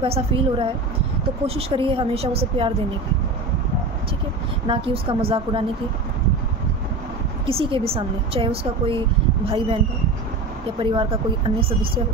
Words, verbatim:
ऐसा फील हो रहा है तो कोशिश करिए हमेशा उसे प्यार देने की, ठीक है, ना कि उसका मजाक उड़ाने की किसी के भी सामने, चाहे उसका कोई भाई बहन हो या परिवार का कोई अन्य सदस्य हो।